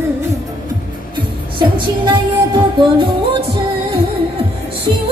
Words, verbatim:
想起来也躲过路痴。